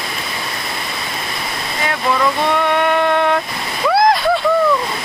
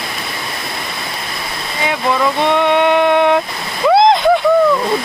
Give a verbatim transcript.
এ বড়